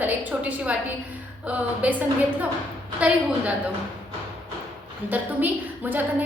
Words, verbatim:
तर एक छोटीशी वाटी बेसन घेतलं तरी होऊन जातं. तर तुम्ही म्हणजे आता